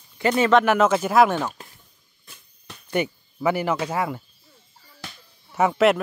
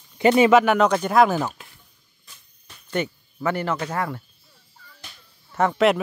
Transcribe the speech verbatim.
เคสนี้บ้านนั้นนอกกระชิทางเลยเนาะติ๊กบ้านนี้นอกกระชิทางเลยทางเป็ด